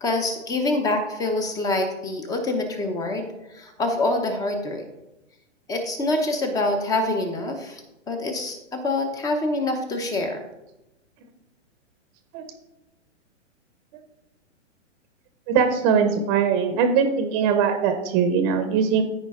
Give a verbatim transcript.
because giving back feels like the ultimate reward of all the hard work. It's not just about having enough, but it's about having enough to share. That's so inspiring. I've been thinking about that too, you know, using